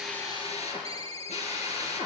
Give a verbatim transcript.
(no speech)